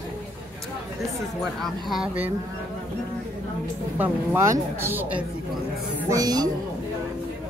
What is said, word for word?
This is what I'm having for lunch, as you can see.